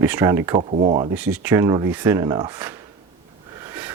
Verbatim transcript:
this stranded copper wire. This is generally thin enough